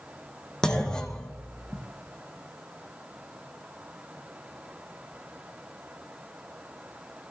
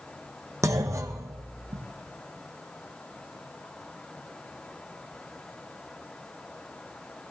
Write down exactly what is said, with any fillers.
(no speech)